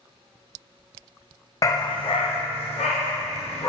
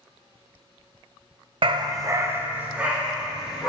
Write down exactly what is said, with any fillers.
(no speech)